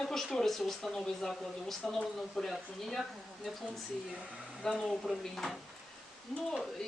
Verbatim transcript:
Кошториси установи закладу в установленому порядку ніяк не функції даного управління. Ну,